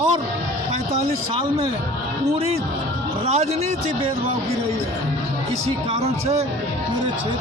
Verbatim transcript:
और पैंतालीस साल में पूरी राजनीति भेदभाव की रही है। इसी कारण से मेरे क्षेत्र